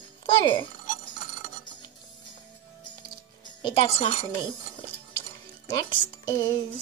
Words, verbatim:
Flutter. Wait, that's not her name. Wait. Next is